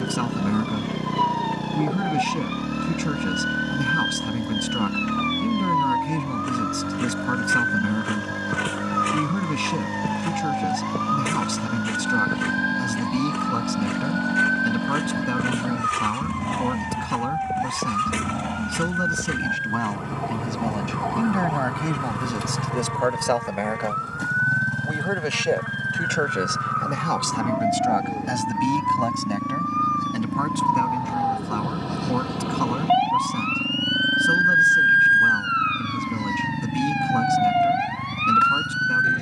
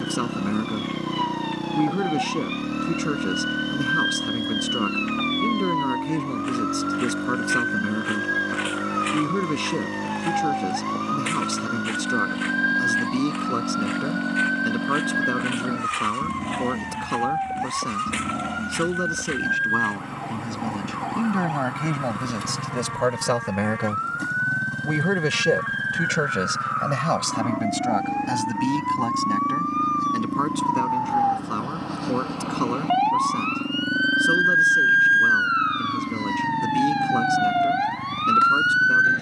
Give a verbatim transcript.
South America. We heard of a ship, two churches, and a house having been struck, even during our occasional visits to this part of South America. We heard of a ship, two churches, and a house having been struck, as the bee collects nectar, and departs without injuring the flower, or its color, or scent. So let a sage dwell in his village. Even during our occasional visits to this part of South America, we heard of a ship, two churches, and a house having been struck, as the bee collects nectar, and departs without injuring the flower, or its color, or scent. So let a sage dwell in his village. The bee collects nectar, and departs without injuring